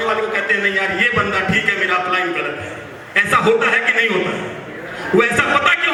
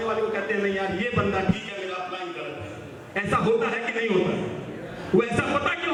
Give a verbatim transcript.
वाले को कहते हैं नहीं यार ये बंदा ठीक है, मेरा अपलाइन गलत है। ऐसा होता है कि नहीं होता है? वो ऐसा होता क्यों